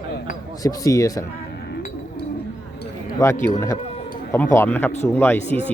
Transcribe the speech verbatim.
สิบสี่สันว่ากิวนะครับผอมๆนะครับสูงร้อยสี่สิบ